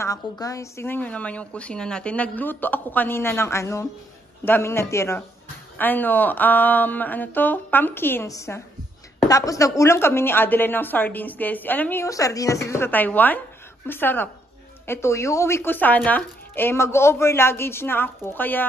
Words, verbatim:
Ako guys, tingnan nyo naman yung kusina natin. Nagluto ako kanina ng ano, daming natira. Ano, um, ano to? Pumpkins. Tapos nag-ulam kami ni Adeline ng sardines guys. Alam niyo yung sardines dito sa Taiwan? Masarap. Ito, yung uwi ko sana, eh mag-over luggage na ako. Kaya